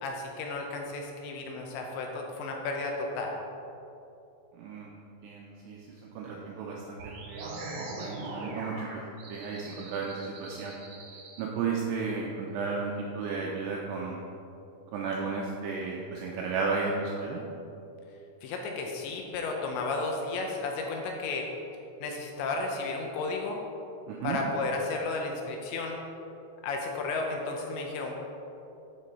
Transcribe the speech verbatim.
Así que no alcancé a escribirme, o sea, fue, to- fue una pérdida total. Mm, bien, sí, sí, es un contratiempo bastante feo. Bueno, lamento mucho que te hayas encontrado en esa situación. ¿No pudiste encontrar algún tipo de ayuda con, con algún este, pues encargado ahí de tu escuela? Fíjate que sí, pero tomaba dos días. Haz de cuenta que necesitaba recibir un código Ujú. para poder hacer lo de la inscripción a ese correo. Entonces me dijeron,